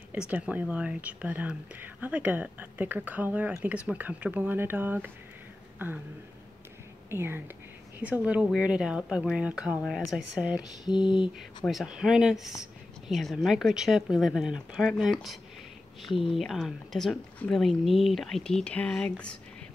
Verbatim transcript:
is definitely large, but um, I like a, a thicker collar. I think it's more comfortable on a dog. Um, and he's a little weirded out by wearing a collar. As I said, he wears a harness. He has a microchip. We live in an apartment. He um, doesn't really need I D tags.